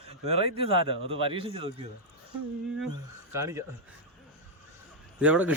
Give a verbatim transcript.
Variety സാധനം അത് പരീക്ഷിച്ച് നോക്കിയത് കാണിക്കാം. ഇത് എവിടെ